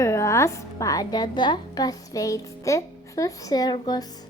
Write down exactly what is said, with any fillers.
Juos padeda pasveisti susirgus.